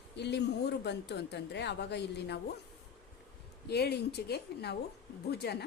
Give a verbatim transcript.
ಇಲ್ಲಿ ಮೂರು ಬಂತು ಅಂತಂದರೆ ಆವಾಗ ಇಲ್ಲಿ ನಾವು ಏಳು ಇಂಚಿಗೆ ನಾವು ಭುಜನ